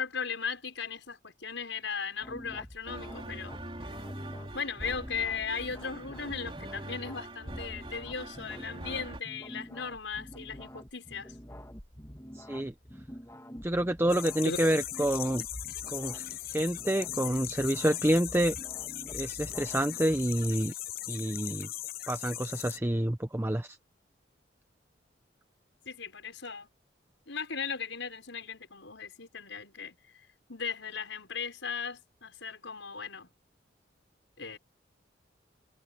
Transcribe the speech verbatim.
problemática en esas cuestiones era en el rubro gastronómico, pero bueno, veo que hay otros rubros en los que también es bastante tedioso el ambiente y las normas y las injusticias. Sí, yo creo que todo lo que tiene que ver con, con gente, con servicio al cliente es estresante y, y pasan cosas así un poco malas. Sí, sí, por eso, más que nada lo que tiene atención al cliente, como vos decís, tendrían que desde las empresas hacer como, bueno, eh,